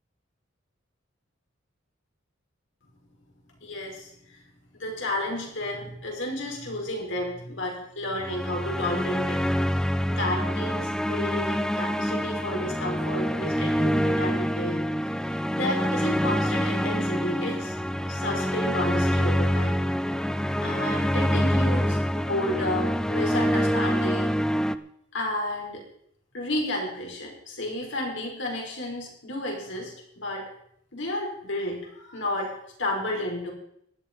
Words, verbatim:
Yes, the challenge then isn't just choosing them, but learning how to tolerate it. That means building capacity for discomfort, strength, and repair. Depth isn't constant intensity, it's sustained honesty over time. And it includes boredom, misunderstanding, and recalibration. Safe and deep connections do exist, but they are built, not stumbled into.